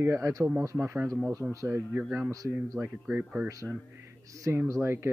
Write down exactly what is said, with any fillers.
I told most of my friends and most of them said, your grandma seems like a great person. Seems like